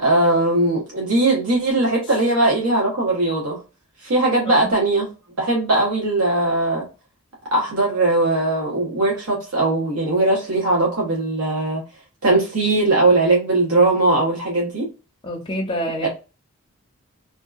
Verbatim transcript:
أم، دي دي دي الحتة اللي هي بقى ايه ليها علاقة بالرياضة. في حاجات بقى اه. تانية بحب قوي ال- أحضر workshops أو يعني ورش ليها علاقة بالتمثيل أو العلاج بالدراما أو الحاجات دي. اوكي ده